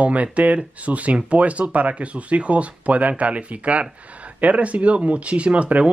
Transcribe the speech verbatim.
someter sus impuestos para que sus hijos puedan calificar. He recibido muchísimas preguntas